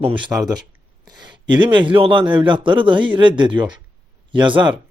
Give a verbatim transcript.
tutmamışlardır. İlim ehli olan evlatları dahi reddediyor. Yazar